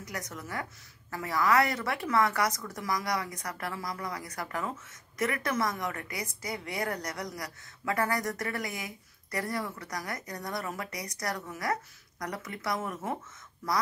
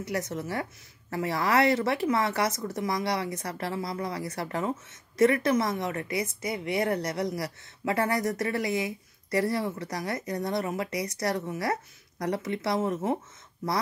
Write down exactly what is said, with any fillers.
கமெண்ட்டில் சொல்லுங்கள். நம்ம ஆயிரம் ரூபாய்க்கு மா காசு கொடுத்து மாங்காய் வாங்கி சாப்பிட்டாலும் மாம்பழம் வாங்கி சாப்பிட்டாலும் திருட்டு மாங்காவோட டேஸ்ட்டே வேறு லெவலுங்க. பட் ஆனால் இது திருடலையே, தெரிஞ்சவங்க கொடுத்தாங்க. இருந்தாலும் ரொம்ப டேஸ்ட்டாக இருக்குங்க, நல்ல புளிப்பாகவும் இருக்கும். மா